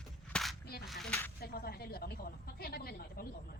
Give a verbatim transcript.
ไม่ใช่ทางการเป็นเป็นพอซอยหายใจเหลือต้องไม่คอเนาะเขาเทไปประมาณหน่อยแต่เขาลืมออกมา